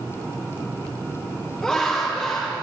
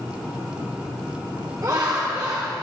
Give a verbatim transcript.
(no speech)